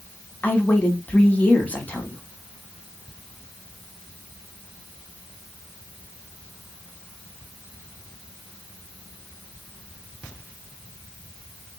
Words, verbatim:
I've waited three years, I tell you.